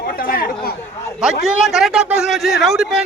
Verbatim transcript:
வக்கீல்லாம் கரெக்டா பேசணும். ரவுடி